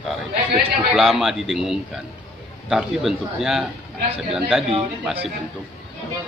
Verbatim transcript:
Sudah cukup lama didengungkan, tapi bentuknya saya bilang tadi masih bentuk